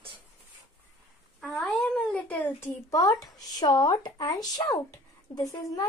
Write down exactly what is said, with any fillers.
I am a little teapot, short and shout. This is my